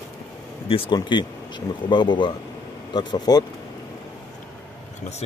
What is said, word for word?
דיסק און קי שמחובר בו בתת כפפות. נכנסים